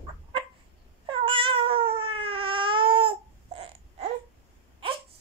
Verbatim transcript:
(no speech)